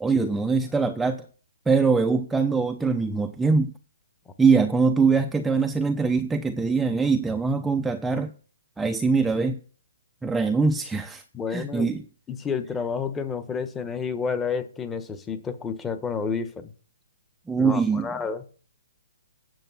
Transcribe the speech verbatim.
Oye, tú no necesitas la plata, pero ve buscando otro al mismo tiempo. Y ya cuando tú veas que te van a hacer la entrevista, que te digan, hey, te vamos a contratar, ahí sí, mira, ve, renuncia. Bueno, y, Y y si el trabajo que me ofrecen es igual a este y necesito escuchar con audífonos, no hago uy, nada.